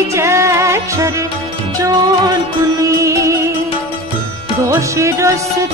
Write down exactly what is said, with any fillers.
Jack, John Kuni, Goshi Dos.